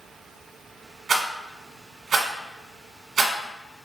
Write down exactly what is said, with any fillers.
(no speech)